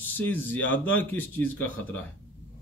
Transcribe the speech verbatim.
से ज्यादा किस चीज का खतरा है?